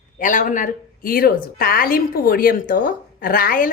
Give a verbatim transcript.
ఎలా ఉన్నారు? ఈరోజు తాలింపు వడియంతో రాయల